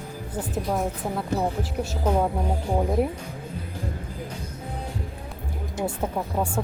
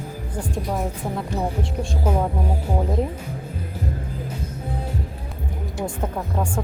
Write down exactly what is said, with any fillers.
Застібається на кнопочки в шоколадному кольорі. Ось така краса.